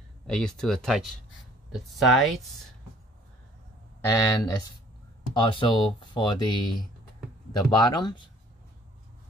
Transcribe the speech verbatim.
I used to attach the sides, and as also for the the bottoms.